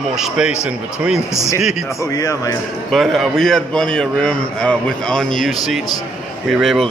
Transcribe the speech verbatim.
more space in between the seats. Oh yeah, man. But uh, we had plenty of room uh, with unused seats. We were able to